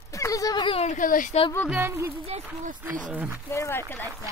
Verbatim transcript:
Hepinize merhaba arkadaşlar. Bugün gideceğiz PlayStation. Merhaba arkadaşlar.